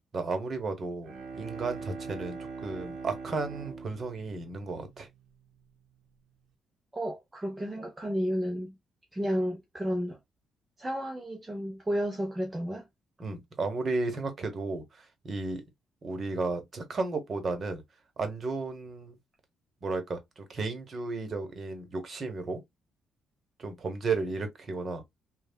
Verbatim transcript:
나 아무리 봐도 인간 자체는 조금 악한 본성이 있는 것 같아. 어, 그렇게 생각하는 이유는 그냥 그런 상황이 좀 보여서 그랬던 거야? 음, 아무리 생각해도 이 우리가 착한 것보다는 안 좋은, 뭐랄까, 좀 개인주의적인 욕심으로 좀 범죄를 일으키거나